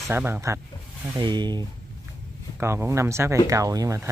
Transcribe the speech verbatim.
xã Bàn Thạch thì còn cũng năm sáu cây cầu, nhưng mà